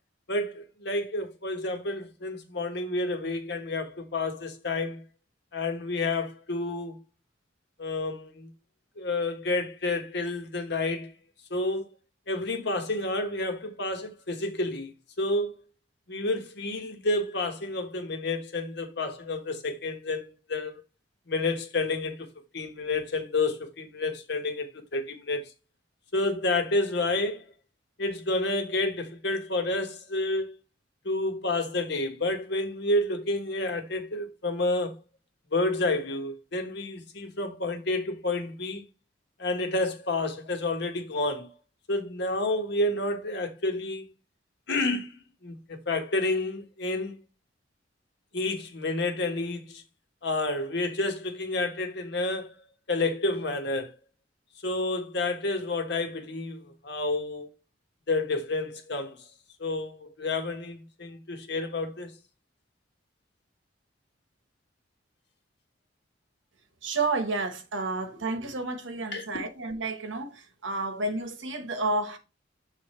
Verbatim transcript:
But like uh, for example, since morning we are awake and we have to pass this time, and we have to um, uh, get uh, till the night. So every passing hour we have to pass it physically. So we will feel the passing of the minutes and the passing of the seconds, and the minutes turning into fifteen minutes, and those fifteen minutes turning into thirty minutes. So that is why it's gonna get difficult for us uh, to pass the day. But when we are looking at it from a bird's eye view, then we see from point A to point B, and it has passed, it has already gone. So now we are not actually factoring in each minute and each hour. We are just looking at it in a collective manner. So that is what I believe how the difference comes. So, do you have anything to share about this? Sure, yes. Uh, thank you so much for your insight. And like, you know, uh, when you say the, uh,